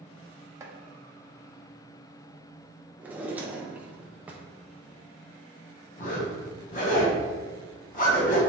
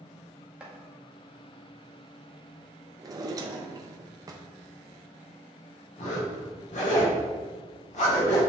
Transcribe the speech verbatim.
(no speech)